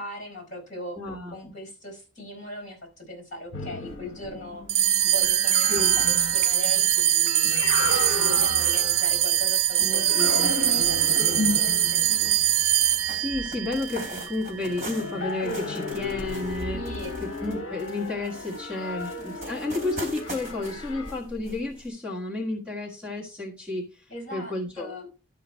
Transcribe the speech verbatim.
fare, ma proprio Ah. con questo stimolo mi ha fatto pensare: "Okay, quel giorno voglio comunque Sì. stare insieme a lei, quindi se vogliamo organizzare qualcosa sono contenta che lei abbia deciso di esserci". Sì, sì, bello che comunque vedi, uno fa vedere che ci tiene, Sì. che comunque l'interesse c'è. A anche queste piccole cose, solo il fatto di dire: "Io ci sono, a me mi interessa esserci per quel Esatto. giorno".